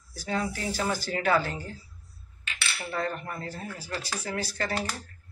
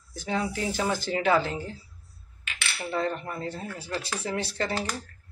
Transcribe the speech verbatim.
इसमें हम तीन चम्मच चीनी डालेंगे। बिस्मिल्लाहिर्रहमानिर्रहीम। इसको अच्छे से मिक्स करेंगे।